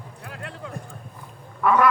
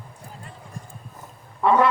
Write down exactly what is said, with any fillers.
আমরা